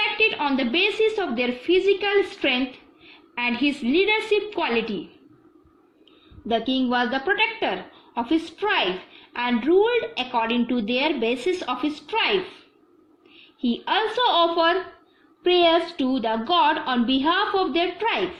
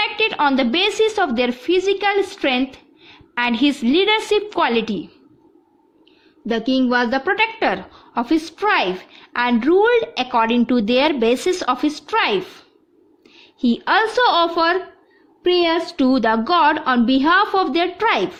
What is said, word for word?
selected on the basis of their physical strength and his leadership quality. The king was the protector of his tribe and ruled according to their basis of his tribe. He also offered prayers to the god on behalf of their tribe.